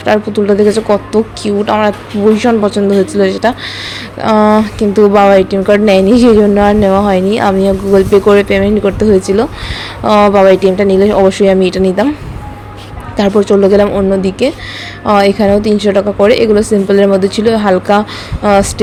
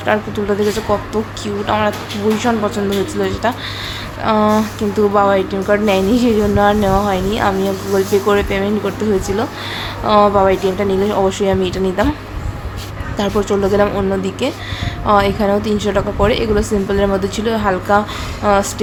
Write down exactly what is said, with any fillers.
তার পুতুলটা দেখেছে কত কিউট, আমার ভীষণ পছন্দ হয়েছিল সেটা, কিন্তু বাবা এটিএম কার্ড নেয়নি, সেই জন্য আর নেওয়া হয়নি। আমি গুগল পে করে পেমেন্ট করতে হয়েছিল, বাবা এটিএমটা নিলে অবশ্যই আমি এটা নিতাম। তারপর চলে গেলাম অন্যদিকে, এখানেও তিনশো টাকা করে, এগুলো সিম্পলের মধ্যে ছিল, হালকা